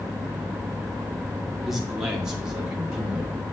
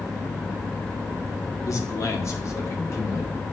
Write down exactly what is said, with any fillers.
This glance was like a demon.